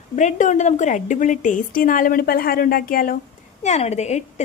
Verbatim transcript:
Bread കൊണ്ട് നമുക്കൊരു അടിപൊളി ടേസ്റ്റി നാല് മണി പലഹാരം ഉണ്ടാക്കിയാലോ. ഞാനിവിടുത്തെ എട്ട്